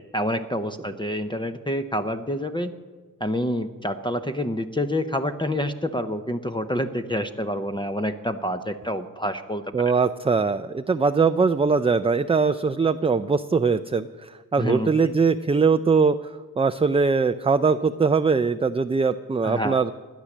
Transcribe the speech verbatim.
এমন একটা অবস্থা যে ইন্টারনেট থেকে খাবার দিয়ে যাবে। আমি চার তলা থেকে নিচে যেয়ে খাবারটা নিয়ে আসতে পারবো। কিন্তু হোটেলে দেখে আসতে পারব না। এমন একটা বাজে একটা অভ্যাস বলতে ও পারেন। আচ্ছা, এটা বাজে অভ্যাস বলা যায় না। এটা আস আসলে আপনি অভ্যস্ত হয়েছেন। আর হুম, হোটেলে জি। যেয়ে খেলেও তো আসলে খাওয়া-দাওয়া করতে হবে। এটা যদি আপ হ্যাঁ। আপনার